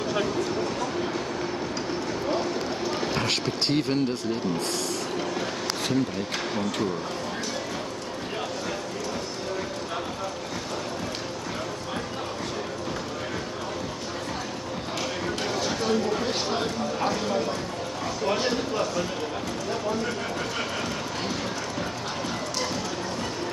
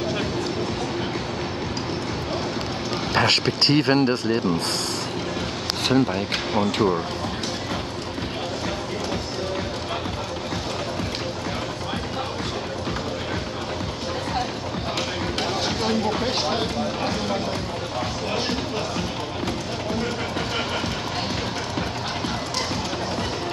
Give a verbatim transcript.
Perspektiven des Lebens. Filmbike on Tour.